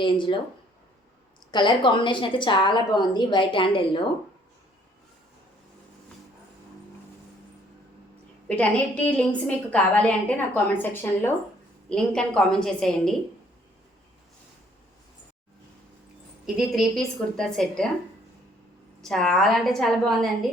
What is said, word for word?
రేంజ్లో colour combination అయితే చాలా బాగుంది, వైట్ అండ్ ఎల్లో. వీటన్నిటి లింక్స్ మీకు కావాలి అంటే నాకు కామెంట్ సెక్షన్లో లింక్ అని కామెంట్ చేసేయండి. ఇది త్రీ పీస్ కుర్తా సెట్, చాలా అంటే చాలా బాగుందండి.